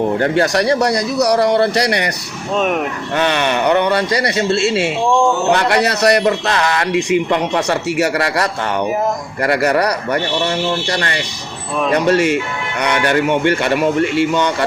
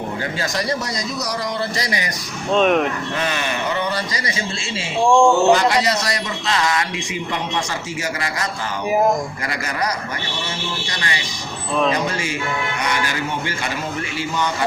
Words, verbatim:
Dan biasanya banyak juga orang-orang Chinese. Oh. Nah, orang-orang Chinese yang beli ini. Oh. Makanya saya bertahan di simpang Pasar Tiga Krakatau. Gara-gara banyak orang non Chinese oh. yang beli. Nah, dari mobil, kadang mau beli lima,